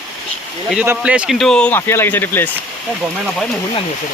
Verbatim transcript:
এইটো এটা প্লেচ কিন্তু মাফিয়া লাগিছে এইটো প্লেচ গমেই নাপায় বহুত মানুহ আছে